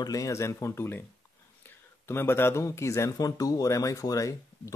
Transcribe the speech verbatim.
लें या ZenFone to लें। तो मैं बता दूं कि ज़ेनफोन टू और एम आई फोर आई